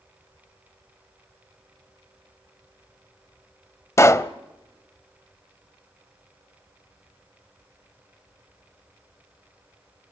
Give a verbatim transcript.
(no speech)